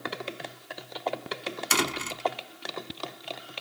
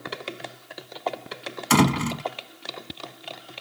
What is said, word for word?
(no speech)